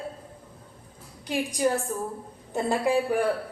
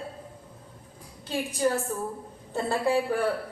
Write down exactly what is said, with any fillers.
किटची असो, त्यांना काय